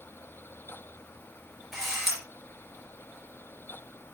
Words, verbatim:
(no speech)